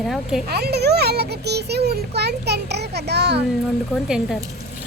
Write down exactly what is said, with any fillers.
Okay, అందుకు వాళ్ళకి తీసి వండుకొని తింటారు కదా. వండుకొని తింటారు.